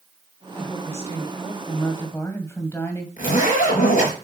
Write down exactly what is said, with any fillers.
I hope the same folk will not be barred from dining